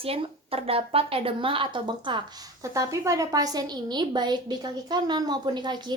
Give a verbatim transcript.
pasien terdapat edema atau bengkak. Tetapi pada pasien ini baik di kaki kanan maupun di kaki kiri